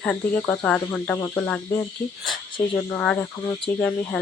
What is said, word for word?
এখান থেকে কত আধ ঘন্টা মতো লাগবে আর কি, সেই জন্য। আর এখন হচ্ছে কি আমি